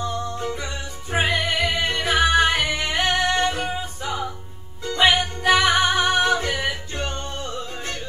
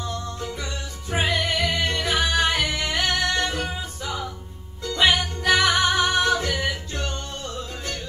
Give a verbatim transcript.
(no speech)